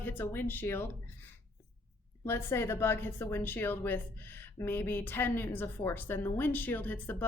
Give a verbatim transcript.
hits a windshield, let's say the bug hits the windshield with maybe ten newtons of force, then the windshield hits the bug